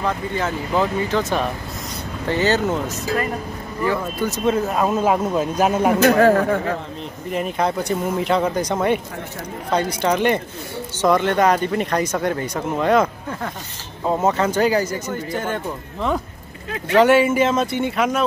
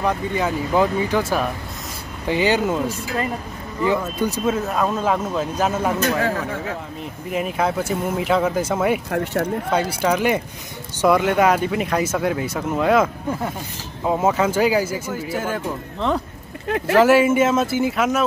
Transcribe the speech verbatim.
बिरयानी बहुत मिठो छ त हेर्नुहोस् यो तुलसीपुर आउन लाग्नु भयो नि जान लाग्नु भयो भनेको हामी बिरयानी खाएपछि मुह मिठा गर्दै छौं है फाइभ स्टारले फाइभ स्टारले सरले त आदि पनि खाइसकेर भइसक्नु भयो अब म खान्छु है गाइस एकछिन भिडियो बनाएको जसले इन्डियामा चिनी खान्न